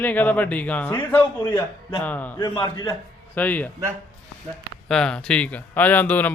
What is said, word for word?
ਨਹੀਂ ਕਹਿੰਦਾ ਵੱਡੀ ਗਾਂ ਸੀਟ ਸਭ ਪੂਰੀ ਆ ਲੈ ਜੇ ਮਰਜੀ ਲੈ ਸਹੀ ਆ ਲੈ ਲੈ ਹਾਂ ਠੀਕ ਆ ਆ ਜਾਂ ਦੋ ਨੰਬਰ